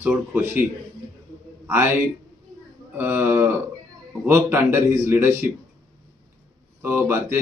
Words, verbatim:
चड खोशी. I uh, worked under his leadership. So Bharatiya